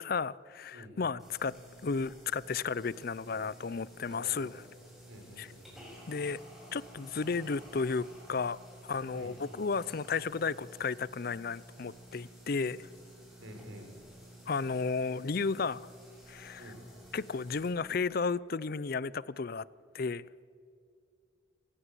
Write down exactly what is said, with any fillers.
ら、まあ、使う、使ってしかるべきなのかなと思ってます。で、ちょっとずれるというか、あの僕はその退職代行使いたくないなと思っていて、あの理由が結構自分がフェードアウト気味にやめたことがあって、